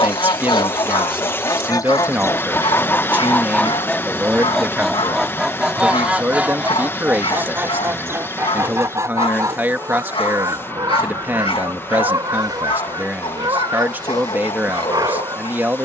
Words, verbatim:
they experienced Yahweh, and built an altar, which he named the Lord the Conqueror. So he exhorted them to be courageous at this time, and to look upon their entire prosperity to depend on the present conquest of their enemies, charged to obey their elders, and the elders